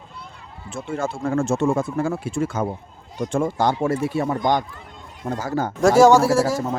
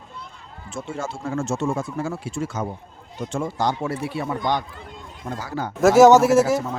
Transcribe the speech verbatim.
যতই রাত হোক না কেন, যত লোক আসুক না কেন, খিচুড়ি খাবো। তো চলো তারপরে দেখি আমার বাঘ মানে ভাগ না দেখি আমাদেরকে দেখে